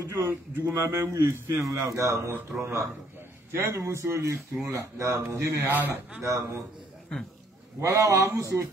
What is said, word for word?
du ma même oui fin là ga mo tron là tiens nous so li tron là général là voilà wa muso